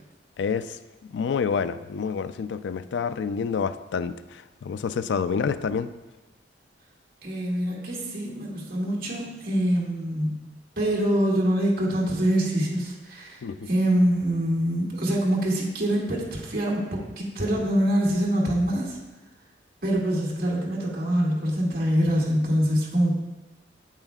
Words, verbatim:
Es muy bueno, muy bueno. Siento que me está rindiendo bastante. Vamos a hacer abdominales también. Eh, mira que sí, me gustó mucho, em, pero yo no le dedico tantos ejercicios. Em, o sea, como que si quiero hipertrofiar un poquito el abdominal, si se notan más, pero pues es claro que me toca bajar el porcentaje de grasa, entonces como